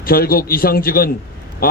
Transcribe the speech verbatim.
결국 이상직은